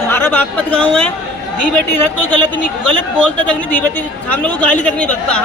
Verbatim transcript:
हमारा बागपत गाँव है, दी बेटी के साथ कोई गलत नहीं, गलत बोलता तक नहीं, दी बेटी सामने को गाली तक नहीं बकता।